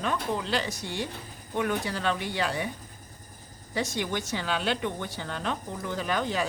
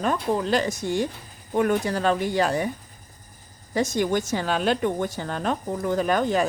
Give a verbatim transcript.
နော်ကိုလက်အရှိကိုလိုချင်တဲ့လောက်လေးရတယ်လက်ရှိဝစ်ချင်လားလက်တူဝစ်ချင်လားနော်ကိုလိုတဲ့လောက်ရတယ်